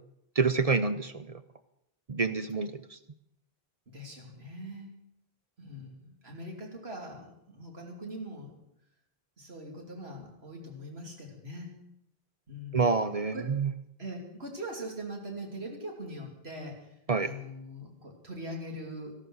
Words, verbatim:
てる世界なんでしょうね、だから。現実問題として。でしょうね。うん。アメリカとか他の国もそういうことが多いと思いますけどね。うん。まあこね。え、こっちはそしてまたね、テレビ局によって、はい。あの、こう取り上げる